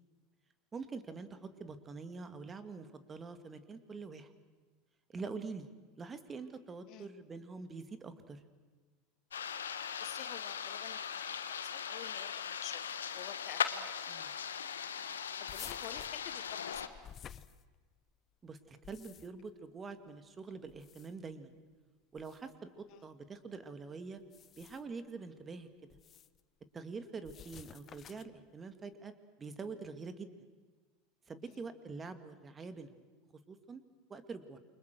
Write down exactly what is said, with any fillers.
ممكن كمان تحطي بطانية أو لعبة مفضلة في مكان كل واحد. إلا قوليلي، لاحظتِ إمتى إمم. التوتر بينهم بيزيد أكتر؟ بُصّي، هو غالبًا بيحصل أول ما يرجع من الشغل وهو ابتدى اهتم إمم. طب قولي لي هو ليه الكلب بيتوتر ساعات؟ بُصّي، الكلب بيربط رجوعِك من الشغل بالاهتمام دايمًا، ولو حس إمم. القطة بتاخد الأولوية بيحاول يجذب انتباهِك كده. التغيير في الروتين أو توزيع الاهتمام فجأة بيزود الغيرة جدًا. ثبّتي وقت اللعب والرعاية بينهم، خصوصًا وقت رجوعِك.